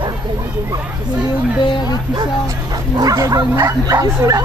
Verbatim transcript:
Les Léonberg et tout ça, les également qui passent.